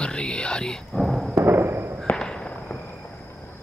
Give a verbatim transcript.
कर रही है यार ये।